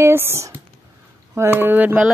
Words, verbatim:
With my